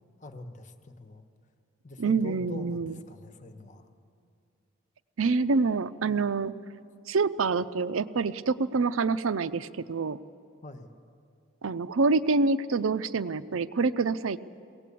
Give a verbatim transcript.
あるんですけど、実うんう際どう、どうなんんうん。ですかね、そういうのは。えー、でも、あの、スーパーだとやっぱり一言も話さないですけど、はい。あの、小売店に行くとどうしてもやっぱりこれください。